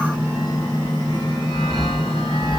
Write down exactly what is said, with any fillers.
(no speech)